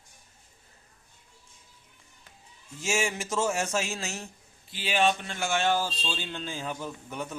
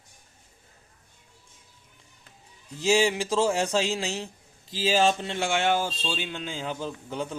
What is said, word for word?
ये मित्रों ऐसा ही नहीं कि ये आपने लगाया और सॉरी मैंने यहाँ पर गलत